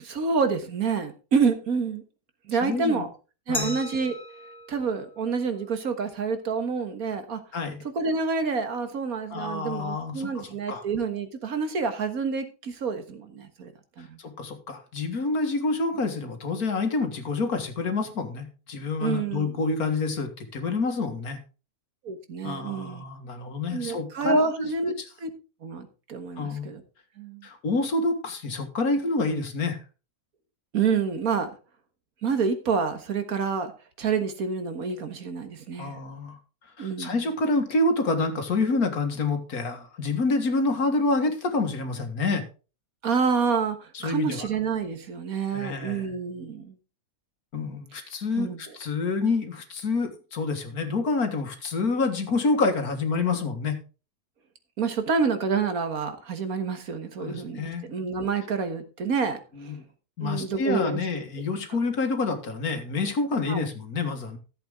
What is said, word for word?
そうですね。うんうん。で、相手も、ね、はい。同じ多分同じように自己紹介されると思うんで、あ、はい。そこで流れで、ああ、そうなんですね、あ、でも、ああ、そうそっなんですねってかそっか。いう風にちょっと話が弾んできそうですもんね、それだったら。そっかそっか。自分が自己紹介すれば、当然相手も自己紹介してくれますもんね。自分うはどうこん。ういう感じですって言ってくれますもんね。そうですね、うん。ああ、なるほどね。で、そっから会話を始める始めちゃといいかなって思いう。うん。ますけど。うん。オーソドックスにそっから行くのがいいですね。うん、まあ、まず一歩はそれからチャレンジしてみるのもいいかもしれないですね。ああ。うん。最初から受けようとかなんかそういう風な感じでもって、自分で自分のハードルを上げてたかもしれませんね。ああ、かもしそういう意味では。れないですよね。うええ。ん。うん、普通普そう。通に普通そうですよね。どう考えても普通は自己紹介から始まりますもんね。ま、初対面の方ならば始まりますよね、そういうそうです風にして。ね。うん、名前から言ってね。うん。うん、どましてこどこ出やね、異業種身とか。交流会とかだったらね、名刺交換でいいはい。ですもんね、まずは。